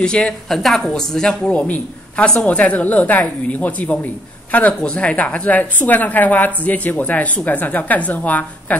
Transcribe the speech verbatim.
有些很大果实，像菠萝蜜，它生活在这个热带雨林或季风林，它的果实太大，它就在树干上开花，直接结果在树干上，叫干生花。干